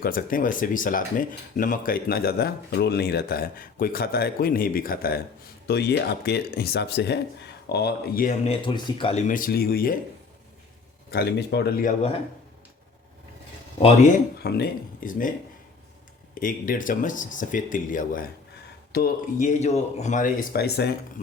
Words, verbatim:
कर सकते हैं। वैसे भी सलाद में नमक का इतना ज़्यादा रोल नहीं रहता है, कोई खाता है कोई नहीं भी खाता है, तो ये आपके हिसाब से है। और ये हमने थोड़ी सी काली मिर्च ली हुई है, काली मिर्च पाउडर लिया हुआ है, और ये हमने इसमें एक डेढ़ चम्मच सफ़ेद तिल लिया हुआ है। तो ये जो हमारे स्पाइस हैं